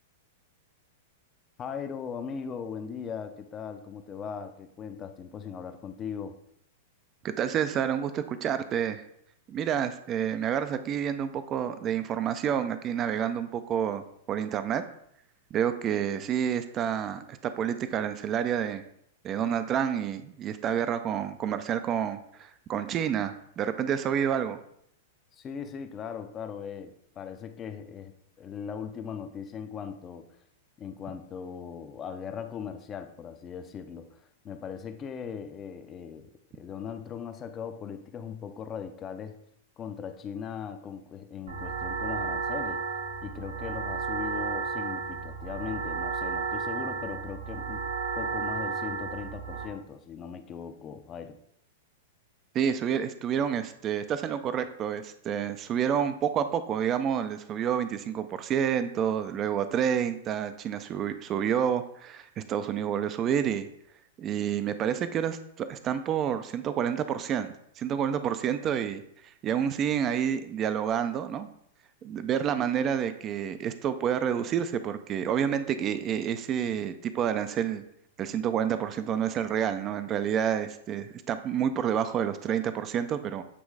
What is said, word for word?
Jairo, amigo, buen día, ¿qué tal? ¿Cómo te va? ¿Qué cuentas? Tiempo sin hablar contigo. ¿Qué tal, César? Un gusto escucharte. Mira, eh, me agarras aquí viendo un poco de información, aquí navegando un poco por internet. Veo que sí, esta, esta política arancelaria de, de Donald Trump y, y esta guerra con- comercial con, con China. ¿De repente has oído algo? Sí, sí, claro, claro. Eh, parece que es, es la última noticia en cuanto, en cuanto a guerra comercial, por así decirlo. Me parece que eh, eh, Donald Trump ha sacado políticas un poco radicales contra China con- en cuestión con los aranceles y creo que los ha subido significativamente. No sé, no estoy seguro, pero creo que un poco más del ciento treinta por ciento, si no me equivoco, Jairo. Sí, subi- estuvieron, este, estás en lo correcto, este, subieron poco a poco, digamos, le subió veinticinco por ciento, luego a treinta por ciento, China subi- subió, Estados Unidos volvió a subir y, y me parece que ahora est- están por ciento cuarenta por ciento, ciento cuarenta por ciento y, y aún siguen ahí dialogando, ¿no? Ver la manera de que esto pueda reducirse, porque obviamente que eh, ese tipo de arancel el ciento cuarenta por ciento no es el real, ¿no? En realidad este, está muy por debajo de los treinta por ciento, pero